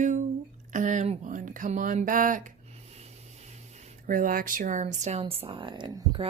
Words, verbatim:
Two and one. Come on back. Relax your arms down side. Grab